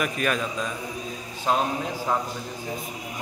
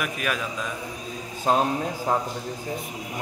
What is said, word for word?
किया जाता है शाम में सात बजे से